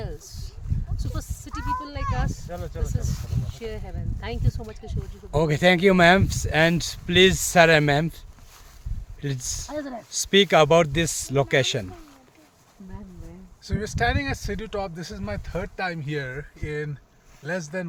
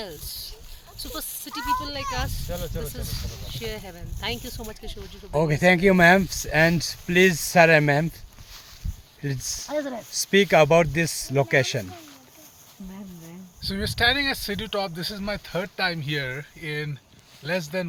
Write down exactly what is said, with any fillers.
else. So for city people like us, this is sheer heaven. Thank you so much, Kishore ji. Okay, thank you, ma'am. And please, sir and ma'am, please speak about this location. So we're standing at Sidhu Top. This is my third time here in less than